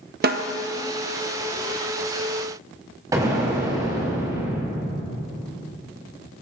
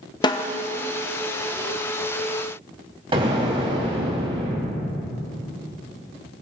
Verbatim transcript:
(no speech)